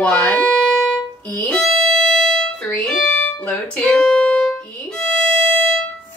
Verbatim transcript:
One, E, three, low two, E,